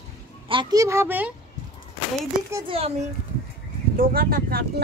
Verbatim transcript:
একইভাবে এইদিকে যে আমি ডোগাটা কাটলাম